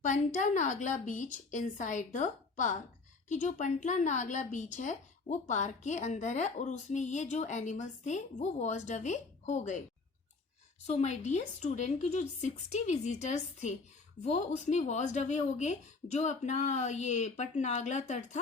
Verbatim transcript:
पंटा Nagla beach inside the park, कि जो पंटा नागला बीच है वो पार्क के अंदर है और उसमें ये जो एनिमल्स थे वो वॉश्ड अवे हो गए। सो माय डियर स्टूडेंट, की जो सिक्सटी विजिटर्स थे वो उसमें वॉश्ड अवे हो गए। जो अपना ये पटनागला तट था